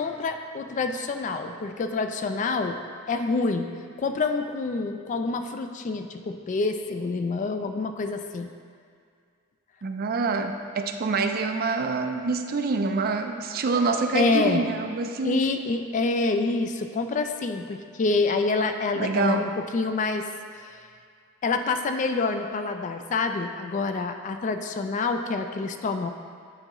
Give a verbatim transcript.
compra o tradicional, porque o tradicional é ruim. Compra um com, com alguma frutinha, tipo pêssego, limão, alguma coisa assim. Ah, é tipo mais é uma misturinha, uma estilo nossa caipirinha, É, algo assim. e, e- é isso, compra assim, porque aí ela, ela, ela é um Legal. pouquinho mais. Ela passa melhor no paladar, sabe? Agora, a tradicional, que é a que eles tomam